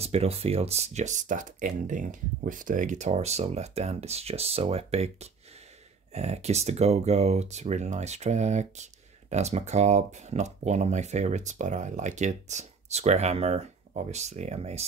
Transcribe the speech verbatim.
bit of Fields, just that ending with the guitar solo at the end is just so epic. Uh, Kiss the Go-Goat, really nice track. Danse Macabre, not one of my favorites, but I like it. Square Hammer, obviously amazing.